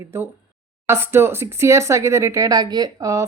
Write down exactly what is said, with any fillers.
ಇದ್ದು last six years ಆಗಿದೆ retired ಆಗಿ.